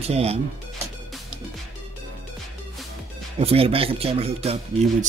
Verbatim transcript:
cam. If we had a backup camera hooked up, you would